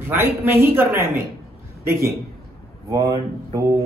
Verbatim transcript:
Right में ही करना है हमें। देखिए वन टू